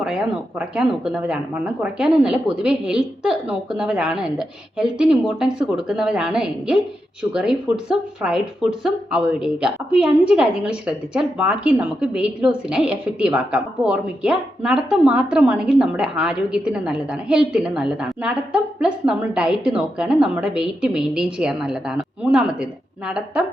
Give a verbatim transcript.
കുറയാൻ നോ കുറയ്ക്കാൻ നോക്കുന്നവരാണ്. വണ്ണം കുറയ്ക്കാനെന്നല്ല, പൊതുവേ ഹെൽത്ത് നോക്കുന്നവരാണ്, എന്ത് ഹെൽത്തിന് ഇമ്പോർട്ടൻസ് കൊടുക്കുന്നവരാണ് എങ്കിൽ ഷുഗറി ഫുഡ്സും ഫ്രൈഡ് ഫുഡ്സും അവോയ്ഡ് ചെയ്യുക. അപ്പോൾ ഈ അഞ്ച് കാര്യങ്ങൾ ശ്രദ്ധിച്ചാൽ ബാക്കി നമുക്ക് വെയിറ്റ് ലോസിനായി എഫക്റ്റീവ് ആക്കാം. അപ്പോൾ ഓർമ്മിക്കുക, നടത്തം മാത്രമാണെങ്കിൽ നമ്മുടെ ആരോഗ്യത്തിന് നല്ലതാണ്, ഹെൽത്തിന് നല്ലതാണ്. നടത്തം പ്ലസ് നമ്മൾ ഡയറ്റ് നോക്കുകയാണെങ്കിൽ നമ്മുടെ വെയിറ്റ് മെയിൻറ്റെയിൻ ചെയ്യാൻ നല്ലതാണ്. മൂന്നാമത്തേത്, നടത്തം